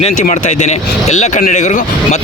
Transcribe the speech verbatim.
ವಿನಂತಿ ಮಾಡ್ತಾ ಇದ್ದೇನೆ ಎಲ್ಲ ಕನ್ನಡಿಗರಿಗೂ.